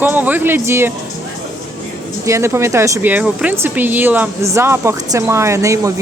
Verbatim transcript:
В такому вигляді, я не пам'ятаю, щоб я його в принципі їла. Запах це має неймовірний.